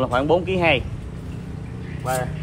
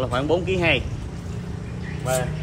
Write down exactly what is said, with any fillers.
khoảng bốn ki lô hai. Và